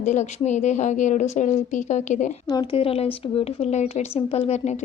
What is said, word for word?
ಅದೇ ಲಕ್ಷ್ಮಿ ಇದೆ ಹಾಗೆ ಎರಡು ಸೈಡ್ ಪೀಕಾಕ್ ಇದೆ ನೋಡ್ತಿದ್ರಲ್ಲ ಎಷ್ಟು beautiful light weight simple wear necklace